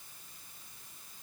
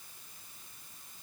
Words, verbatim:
(no speech)